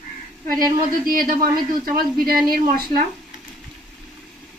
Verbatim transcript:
এবার এর মধ্যে দিয়ে দেবো আমি দু চামচ বিরিয়ানির মশলা।